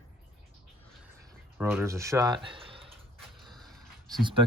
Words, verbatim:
Rotor's a shot. Let's inspect